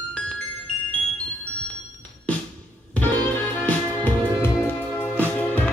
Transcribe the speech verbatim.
(no speech)